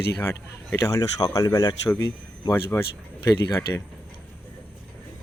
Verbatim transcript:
ফেরিঘাট। এটা হলো সকালবেলার ছবি বজবজ ফেরিঘাটের।